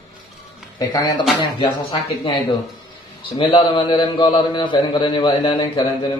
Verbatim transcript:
Pegang yang tempat yang biasa sakitnya itu. Bismillahirrahmanirrahim. Qala rabbina fa'in qarani wa ila an karantina